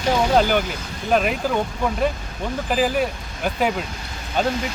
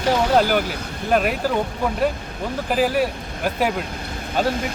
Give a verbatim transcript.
ಹೋದರೆ ಅಲ್ಲಿ ಹೋಗಲಿ, ಇಲ್ಲ ರೈತರು ಒಪ್ಪಿಕೊಂಡ್ರೆ ಒಂದು ಕಡೆಯಲ್ಲಿ ರಸ್ತೆ ಬಿಡಿ, ಅದನ್ನು ಬಿಟ್ಟು